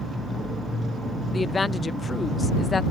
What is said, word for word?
The advantage it proves is that